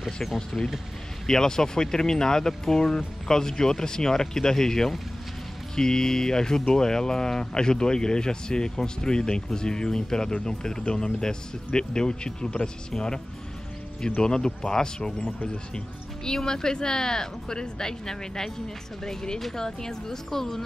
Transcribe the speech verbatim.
para ser construída. E ela só foi terminada por causa de outra senhora aqui da região que ajudou ela, ajudou a igreja a ser construída. Inclusive o imperador Dom Pedro deu o nome dessa, deu o título para essa senhora de Dona do Paço, alguma coisa assim. E uma coisa, uma curiosidade na verdade, né, sobre a igreja, é que ela tem as duas colunas